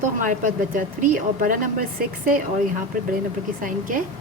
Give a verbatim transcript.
तो हमारे पास बचा थ्री और बड़ा नंबर सिक्स है और यहाँ पर बड़े नंबर की साइन क्या है